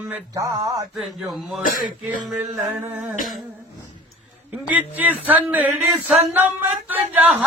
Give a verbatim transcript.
मिठास जो मुर्गी मिलन गिची सनड़ी सनम तुझा